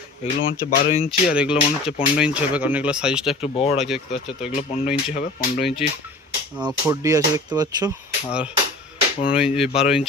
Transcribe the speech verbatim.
এগুলো মনে হচ্ছে বারো ইঞ্চি, আর এগুলো মনে হচ্ছে পনেরো ইঞ্চি হবে, কারণ এগুলো সাইজটা একটু বড় আছে দেখতে পাচ্ছ। তো এগুলো পনেরো ইঞ্চি হবে, পনেরো ইঞ্চি ফোর ডি আছে দেখতে পাচ্ছ, আর পনেরো ইঞ্চি বারো ইঞ্চি